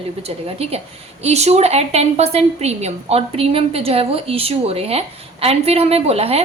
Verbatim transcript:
Value पे चलेगा, ठीक है। Issued at ten percent premium, और प्रीमियम पे जो है वो इशू हो रहे हैं। एंड फिर हमें बोला है